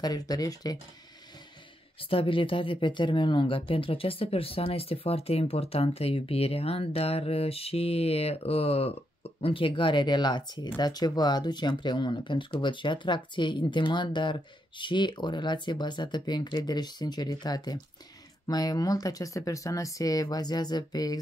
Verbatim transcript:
care își dorește stabilitate pe termen lung. Pentru această persoană este foarte importantă iubirea, dar și uh, închegarea relației, dar ce vă aduce împreună, pentru că văd și atracție intimă, dar și o relație bazată pe încredere și sinceritate. Mai mult, această persoană se bazează pe